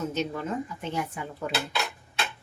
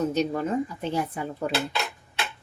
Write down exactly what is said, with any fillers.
दिन बनवून आता गॅस चालू करूया.